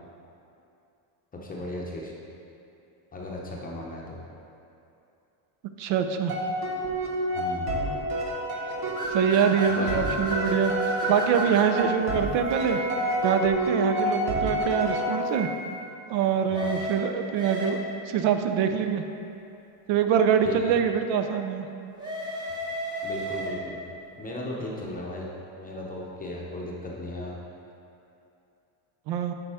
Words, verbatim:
तब से बढ़िया चीज़, अगर अच्छा कमाना है तो। अच्छा अच्छा, सही यार, ये ऑप्शन बढ़िया। बाकी अभी यहाँ से शुरू करते हैं, पहले यहाँ देखते हैं यहाँ के लोगों का क्या रिस्पॉन्स है, और फिर फिर आगे उस हिसाब से देख लेंगे। जब एक बार गाड़ी चल जाएगी फिर तो आसान है। बिल्कुल बिल्कुल, मेरा तो ठीक चल रहा है भाई, मेरा तो ओके है, कोई दिक्कत नहीं है। हाँ